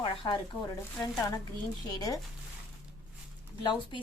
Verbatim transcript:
அழகா இருக்கு ஒரு டிஃபரண்டான green shade. Blouse piece